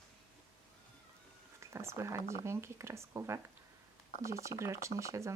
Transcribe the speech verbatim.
W tle słychać dźwięki kreskówek. Dzieci grzecznie siedzą